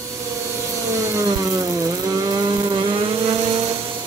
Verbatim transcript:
(no speech)